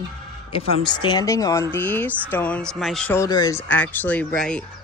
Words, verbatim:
If I'm standing on these stones, my shoulder is actually right